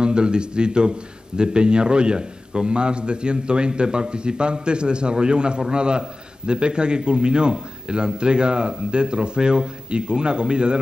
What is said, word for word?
del distrito de Peñarroya. Con más de ciento veinte participantes se desarrolló una jornada de pesca que culminó en la entrega de trofeo y con una comida de